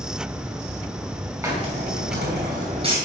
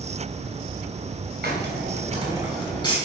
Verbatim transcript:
(no speech)